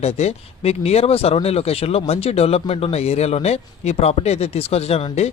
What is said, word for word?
అయితే మీకు near by surrounding లొకేషన్లో మంచి డెవలప్మెంట్ ఉన్న ఏరియాలోనే ఈ ప్రాపర్టీ అయితే తీసుకొచ్చానండి.